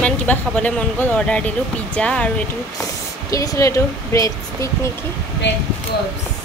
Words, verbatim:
মান কিবা খাবলে মন গল অৰ্ডাৰ দিলো পিজ্জা আৰু এটো কি দিছিল এটো ব্ৰেড ষ্টিক নেকি ব্ৰেড কৰ্বস